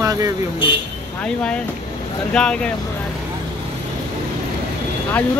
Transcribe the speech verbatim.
आ गए अभी हम लोग, भाई भाई दरगाह आ गए हम लोग आज।